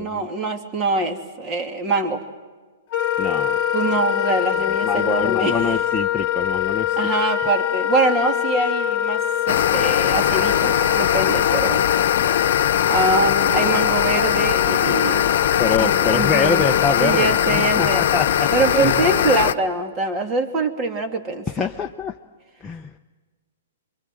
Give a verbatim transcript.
No, no es, no es eh, mango. No. Pues no, o sea, las semillas mango, el mango no es cítrico, el mango no es cítrico. Ajá, aparte. Bueno, no, sí hay más este, acidito, depende, pero um, hay mango verde. Pero, pero es verde, está verde. Sí, ya sé, ya sé. Pero pensé en plátano, o sea, fue el primero que pensé.